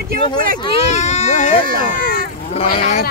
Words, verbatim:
Yo por aquí.